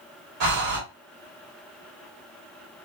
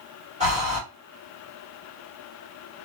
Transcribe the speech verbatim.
(no speech)